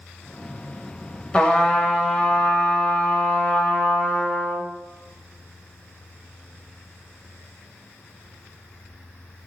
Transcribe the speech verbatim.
(no speech)